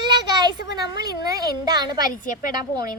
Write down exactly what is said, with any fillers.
hello guys, ഇപ്പോൾ നമ്മൾ ഇന്ന് എന്താണ് പരിചയപ്പെടാൻ പോണേ